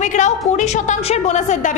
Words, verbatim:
শ্রমিকরাও কুড়ি শতাংশের বোনাসের দাবি